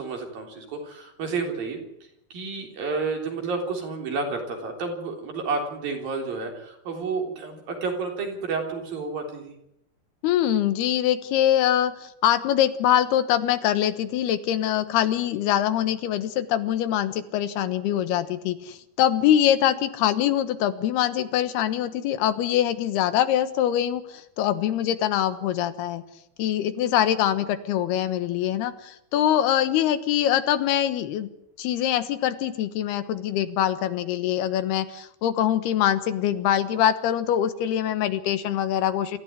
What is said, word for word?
समझ सकता हूँ इस चीज़ को। वैसे ये बताइए कि अ, जब मतलब आपको समय मिला करता था तब मतलब आत्म देखभाल जो है वो क्या क्या आपको लगता है कि पर्याप्त रूप से हो पाती थी? हुँ, जी देखिए अ, आत्म देखभाल तो तब मैं कर लेती थी लेकिन अ, खाली ज़्यादा होने की वज़ह से तब मुझे मानसिक परेशानी भी हो जाती थी। तब भी ये था कि खाली हूँ तो तब भी मानसिक परेशानी होती थी, अब ये है कि ज़्यादा व्यस्त हो गई हूँ, तो अब भी मुझे तनाव हो जाता है कि इतने सारे काम इकट्ठे हो गए हैं मेरे लिए, है ना? तो अ, ये है कि अ, तब मैं य चीज़ें ऐसी करती थी कि मैं खुद की देखभाल करने के लिए अगर मैं वो कहूँ कि मानसिक देखभाल की बात करूँ तो उसके लिए मैं मेडिटेशन वग़ैरह कोशिश